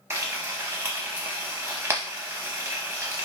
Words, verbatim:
(no speech)